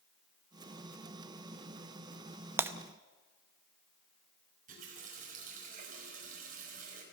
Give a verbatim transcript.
(no speech)